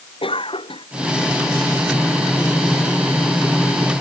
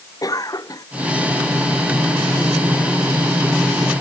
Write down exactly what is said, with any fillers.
(no speech)